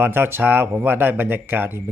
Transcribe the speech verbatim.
ตอนเช้าๆผมว่าได้บรรยากาศอีก